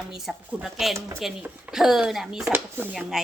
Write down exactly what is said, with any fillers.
มีสรรพคุณว่าแก้นู่นแก้นี่เธอน่ะมีสรรพคุณยังไง